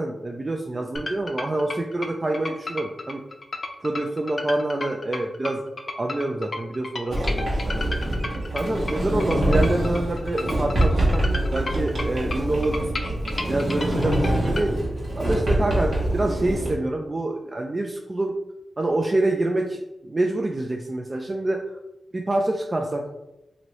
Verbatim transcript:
biliyorsun yazılı biliyorum ama hani o sektöre de kaymayı düşünüyorum. Hani prodüksiyonda falan hani evet, biraz anlıyorum zaten biliyorsun orası. Kanka güzel olmaz. İlerleyen dönemlerde tartışmak belki e, ünlü oluruz. Yani böyle şeyler mümkün değil. Ama işte kanka biraz şey istemiyorum. Bu yani New School'un hani o şeyine girmek mecbur gireceksin mesela. Şimdi bir parça çıkarsak